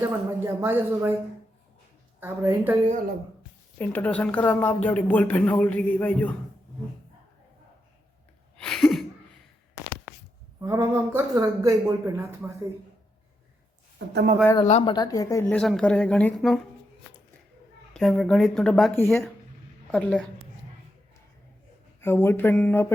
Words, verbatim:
પણ મજામાં જશો ભાઈ. આપણે ઇન્ટરવ્યુ અલગ ઇન્ટ્રોડક્શન કરવામાં આપજો. આપણી બોલ પેન ના ઉલટી ગઈ ભાઈ. જો આમ આમ કરતો ગઈ બોલ પેન હાથમાંથી. તમારા ભાઈ લાંબા ટાટિયા કઈ લેસન કરે છે ગણિતનું, કેમ કે ગણિતનું તો બાકી છે એટલે બોલ પેન